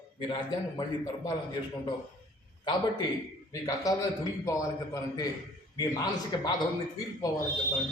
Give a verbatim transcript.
మీ రాజ్యాన్ని మళ్ళీ పరిపాలన చేసుకుంటావు. కాబట్టి నీ కష్టాలను తొలగిపోవాలని చెప్పాలంటే, నీ మానసిక బాధలన్నీ తీరిపోవాలని చెప్పాలంటే